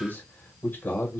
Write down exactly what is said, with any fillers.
which God